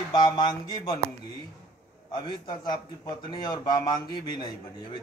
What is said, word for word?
बामांगी बनूंगी। अभी तक आपकी पत्नी और बामांगी भी नहीं बनी, अभी